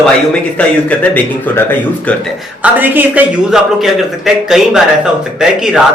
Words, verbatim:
दवाइयों में किसका यूज करते हैं, बेकिंग सोडा का यूज करते हैं। अब देखिए इसका यूज आप लोग क्या कर सकते हैं, कई बार ऐसा हो सकता है कि रात